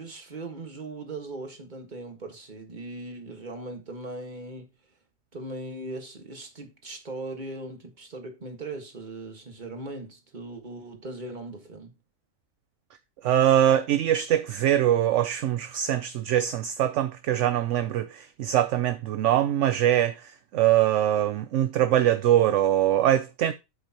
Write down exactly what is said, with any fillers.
Os filmes, o Denzel Washington tem um parecido e realmente também, também esse, esse tipo de história é um tipo de história que me interessa, sinceramente. Tu tens aí o nome do filme? Ah, irias ter que ver o- aos filmes recentes do Jason Statham, porque eu já não me lembro exatamente do nome, mas é ah, um trabalhador, ou ah, tem-